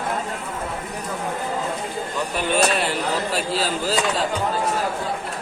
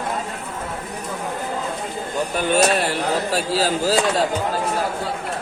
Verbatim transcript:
Total ya, kota kian berada.